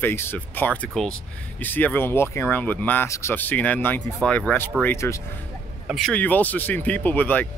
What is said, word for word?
face of particles. You see everyone walking around with masks. I've seen N ninety-five respirators. I'm sure you've also seen people with like